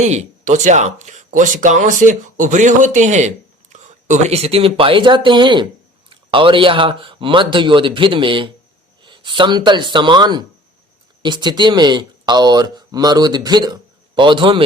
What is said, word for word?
त्वचा कोशिकाओं से उभरे होते हैं, उभरी स्थिति में पाए जाते हैं और यह मध्योद्भिद में समतल समान स्थिति में और मरुद्भिद पौधों में